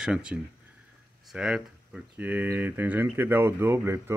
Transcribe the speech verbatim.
Chantilly, certo? Porque tem gente que dá o dobro.